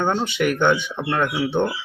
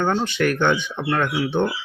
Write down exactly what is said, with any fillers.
লাগানো সেই কাজ আপনারা কিন্তু